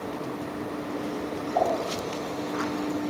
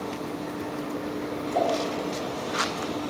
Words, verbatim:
(no speech)